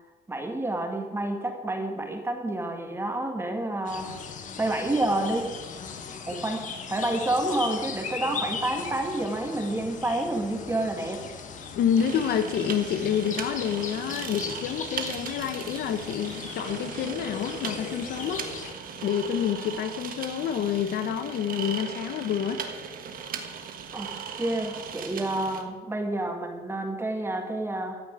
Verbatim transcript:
bảy giờ đi, bay chắc bay bảy tám giờ gì đó để uh, bay bảy giờ đi. Ủa khoan, phải bay sớm hơn chứ, để tới đó khoảng tám tám giờ mấy mình đi ăn sáng rồi mình đi chơi là đẹp. Ừ, nói chung là chị chị đi từ đó để để chị kiếm một cái vé máy bay, ý là chị chọn cái chuyến nào á mà phải sớm sớm á để cho mình chị bay sớm sớm rồi ra đó mình ăn sáng là vừa á. Ok, chị uh, bây giờ mình lên cái uh, cái uh,